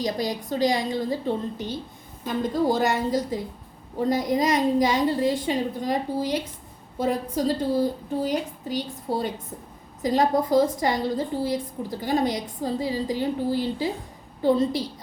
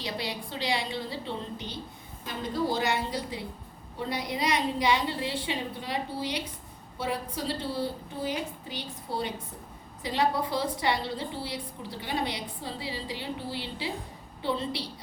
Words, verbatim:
அப்போ எக்ஸுடைய ஆங்கிள் வந்து டுவெண்ட்டி, நம்மளுக்கு ஒரு ஆங்கிள் தெரியும். ஒன்று ஏன்னா இங்கே ஆங்கிள் ரேஷியோ எடுத்துக்கோங்களா, டூ எக்ஸ் ஒரு எக்ஸ் வந்து two two X three X four X சரிங்களா. அப்போ ஃபர்ஸ்ட் ஆங்கிள் வந்து டூ எக்ஸ் கொடுத்துருக்காங்க. நம்ம எக்ஸ் வந்து என்னென்னு தெரியும், டூ இன்ட்டு டுவெண்ட்டி